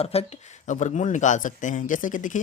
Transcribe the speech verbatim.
Perfect वर्गमूल निकाल सकते हैं। जैसे कि देखिए